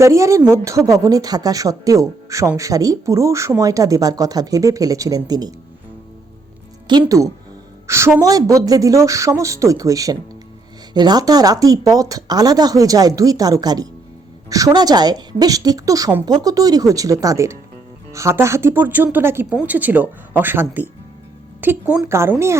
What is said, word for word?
ক্যারিয়ারের মধ্য গগনে থাকা সত্ত্বেও সংসারই পুরো সময়টা দেবার কথা ভেবে ফেলেছিলেন তিনি। কিন্তু সময় বদলে দিল সমস্ত ইকুয়েশন। রাতারাতি পথ আলাদা হয়ে যায় দুই তারকারই। শোনা যায় বেশ তিক্ত সম্পর্ক তৈরি হয়েছিল তাদের, হাতাহাতি পর্যন্ত নাকি পৌঁছেছিল অশান্তি। ঠিক কোন কারণে